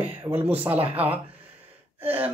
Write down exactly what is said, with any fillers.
والمصالحة